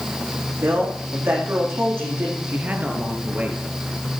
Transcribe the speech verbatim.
Bill, if that girl told you, you didn't, you had not long to wait.